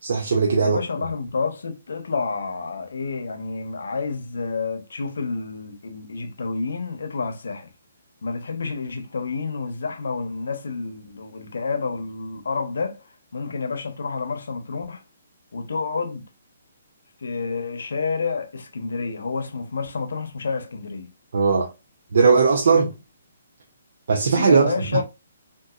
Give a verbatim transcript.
الساحل الشمالي كده يا يعني. باشا البحر المتوسط اطلع ايه يعني، عايز آه، تشوف ال- الايجيبتويين اطلع الساحل. ما بتحبش الايجيبتويين والزحمه والناس ال- والكآبه والقرف ده، ممكن يا باشا تروح على مرسى مطروح وتقعد في شارع اسكندريه. هو اسمه في مرسى مطروح اسمه شارع اسكندريه. اه، ده روقان اصلا. بس في دي يا حاجه. باشا